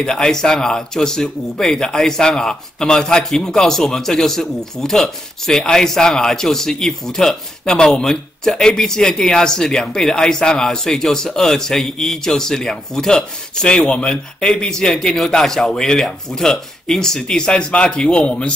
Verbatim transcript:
的哀伤啊，就是五倍的哀伤啊。那么它题目告诉我们，这就是五伏特，所以哀伤啊就是一伏特。那么我们这 A B 之间的电压是两倍的哀伤啊，所以就是二乘以一就是两伏特。所以我们 A B 之间的电流大小为两伏特。因此第三十八题问我们